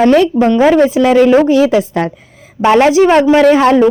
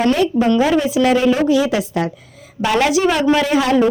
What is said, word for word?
अनेक भंगार व्यसनारे लोक येत असतात. बालाजी वाघमारे हा लोक